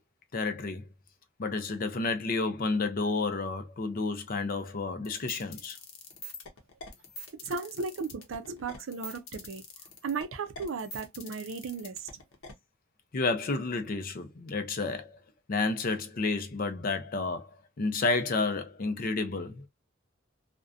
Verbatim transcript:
territory, but it's definitely opened the door uh, to those kind of uh, discussions. It sounds like a book that sparks a lot of debate. I might have to add that to my reading list. You absolutely should. It's a Lancet's place, but that uh, insights are incredible.